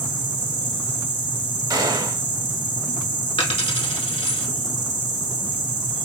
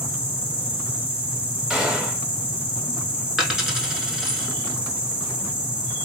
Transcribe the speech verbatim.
(no speech)